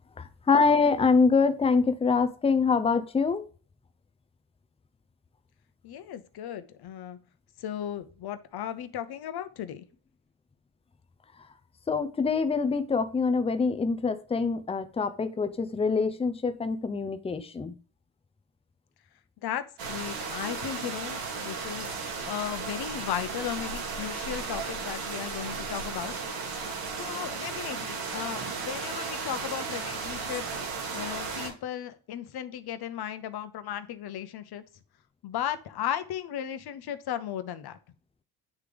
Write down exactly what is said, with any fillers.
Hi, I'm good. Thank you for asking. How about you? Yes, good. Uh, so, what are we talking about today? So, today we'll be talking on a very interesting uh, topic, which is relationship and communication. That's great. I think, you know, this is a very vital or maybe crucial topic that we are going to talk about. So, definitely, uh, whenever we talk about relationships, you know, people instantly get in mind about romantic relationships. But I think relationships are more than that.